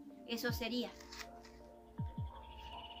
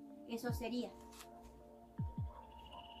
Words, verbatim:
Eso sería.